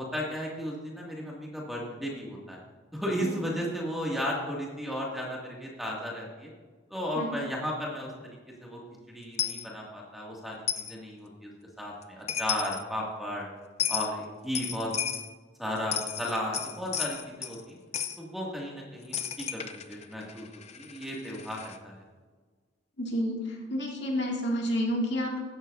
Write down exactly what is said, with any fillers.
होता क्या है कि उस दिन ना मेरी मम्मी का बर्थडे भी होता है, तो इस वजह से वो याद थोड़ी-सी और ज़्यादा मेरे लिए ताज़ा रहती है। तो और हुँ, मैं हुँ। यहाँ पर मैं उस तरीके से वो खिचड़ी नहीं बना पाता, वो सारी चीज़ें नहीं होती उसके साथ में अचार, पापड़ और घी बहुत सारा, सलाद, बहुत सारी चीज़ें होती हैं, तो वो कहीं न कहीं उसकी कमी मुझे महसूस होती है, ये त्योहार ऐसा है। जी। देखिए, मैं समझ रही हूँ कि आप